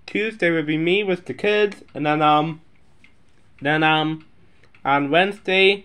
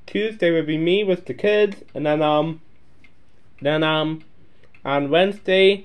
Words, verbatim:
Tuesday would be me with the kids, and then um, then um, on Wednesday